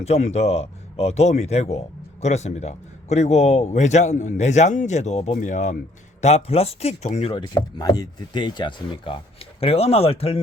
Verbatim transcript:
좀 더 어, 도움이 되고 그렇습니다. 그리고 외장, 내장재도 보면 다 플라스틱 종류로 이렇게 많이 되어 있지 않습니까? 그리고 음악을 틀면